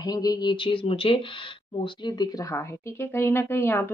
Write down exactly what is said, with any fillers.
ये चीज़ मुझे मोस्टली दिख रहा है। ठीक है, कहीं ना कहीं यहाँ पे